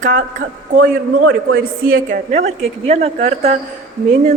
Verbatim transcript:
ką, ką, ko ir nori, ko ir siekia. Ne, vat kiekvieną kartą minint